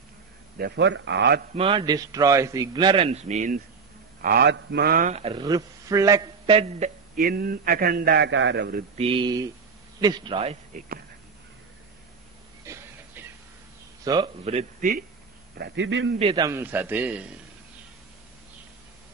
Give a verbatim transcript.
Therefore, Atma destroys ignorance means Atma reflected in Akhandakara Vritti destroys ignorance. So, Vritti pratibimbitam sat.